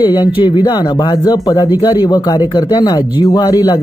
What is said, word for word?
यांचे विधान भाजप पदाधिकारी व कार्यकर्त्यांना जिव्हारी लागले.